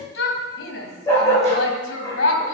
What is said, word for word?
Doctor Venus, I'd like to wrap